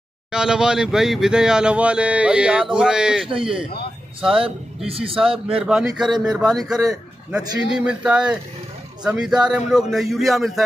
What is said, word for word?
वाले भाई विदय वाले ये पूरे कुछ नहीं है साहब। डीसी साहब मेहरबानी करे मेहरबानी करे, न चीनी मिलता है, जमींदार हम लोग न यूरिया मिलता है।